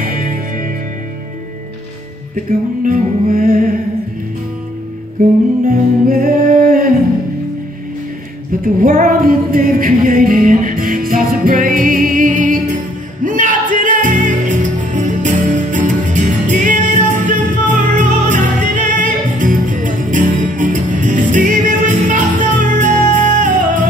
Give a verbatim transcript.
They're going nowhere, going nowhere. But the world that they've created starts to break. Not today. Give it up tomorrow. Not today. Just leave it with my sorrow.